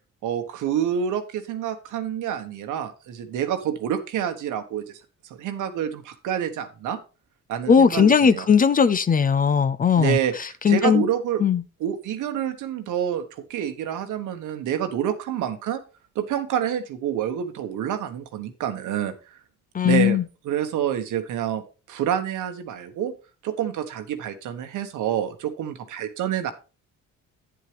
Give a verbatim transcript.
어 그렇게 생각하는 게 아니라 이제 '내가 더 노력해야지.'라고 이제 사 서 '생각을 좀 바꿔야 되지 않나?'라는 오 생각이 굉장히 드네요. 긍정적이시네요. 어 네. 제가 굉장 노력을 음. 오 이거를 좀 더 좋게 얘기를 하자면은 내가 노력한 만큼 또 평가를 해 주고 월급이 더 올라가는 거니까는. 네. 음. 그래서 이제 그냥 불안해하지 말고 쪼끔 더 자기 발전을 해서 쪼끔 더 발전해 나